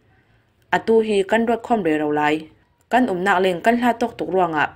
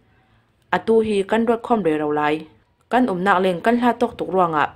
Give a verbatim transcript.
atu hi kan rot khom re ro lai kan umnak leng kan hla tok tuk ruanga